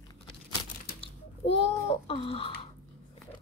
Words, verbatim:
오, 아.